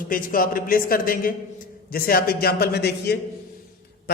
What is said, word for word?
Page को आप replace कर देंगे। जैसे आप एग्जाम्पल में देखिए,